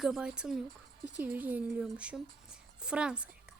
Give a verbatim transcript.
gigabaytım yok. iki yüz yeniliyormuşum. Fransa'ya karşı.